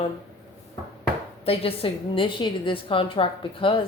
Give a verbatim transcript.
Um, they just initiated this contract because